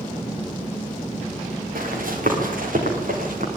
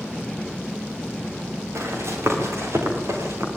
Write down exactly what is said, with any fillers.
(no speech)